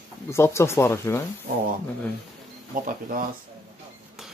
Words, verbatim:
Zat çasları filan. O. Mata biraz.